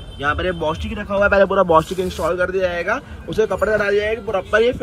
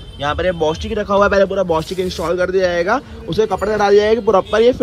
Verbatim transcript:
यहाँ पर ये बॉस्टिक रखा हुआ है, पहले पूरा बॉस्टिक इंस्टॉल कर दिया जाएगा, उसे कपड़े हटा दिया जाएगा, प्रॉपर ये